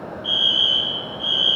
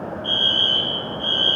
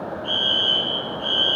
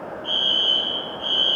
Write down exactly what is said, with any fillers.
(no speech)